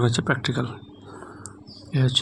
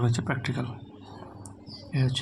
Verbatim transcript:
হচ্ছে প্র্যাকটিক্যাল। এ হচ্ছে